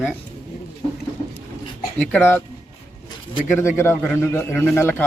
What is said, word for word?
ఇక్కడ దగ్గర దగ్గర ఒక రెండు రెండు నెలల